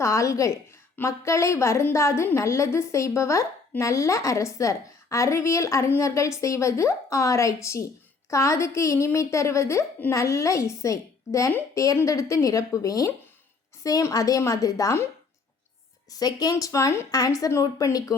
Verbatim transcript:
தாள்கள். மக்களை வருந்தாது நல்லது செய்பவர் நல்ல அரசர். அறிவியல் அறிஞர்கள் செய்வது ஆராய்ச்சி. காதுக்கு இனிமை தருவது நல்ல இசை. தென் தேர்ந்தெடுத்து நிரப்புவேன். சேம் அதே மாதிரி தான். செகண்ட் ஒன் ஆன்சர் நோட் பண்ணிக்கோ.